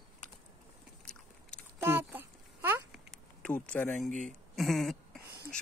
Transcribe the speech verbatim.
Dada, ha? Tut Ferengi.